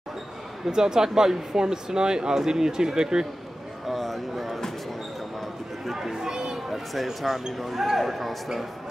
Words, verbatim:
Denzel, talk about your performance tonight, uh, leading your team to victory. Uh, you know, I just wanted to come out and get the victory. At the same time, you know, you work on stuff.